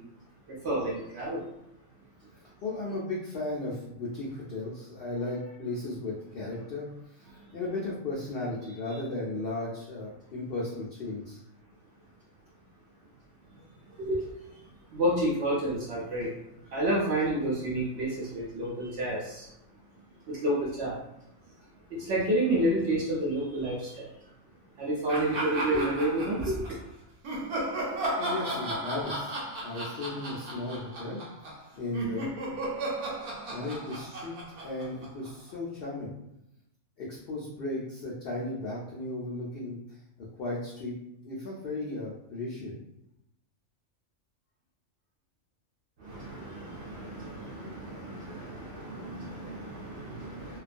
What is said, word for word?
prefer when you travel? Well, I'm a big fan of boutique hotels. I like places with character and a bit of personality rather than large, uh, impersonal chains. Boutique hotels are great. I love finding those unique places with local chairs, with local charm. It's like getting a little taste of the local lifestyle. Have you found any particular memorable ones? Oh, yes, in Paris, I stayed in a small hotel in uh, near the street, and it was so charming. Exposed breaks, a tiny balcony overlooking a quiet street. It felt very uh, Parisian.